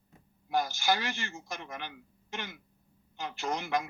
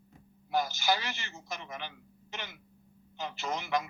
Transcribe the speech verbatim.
사회주의 국가로 가는 그런 좋은 방법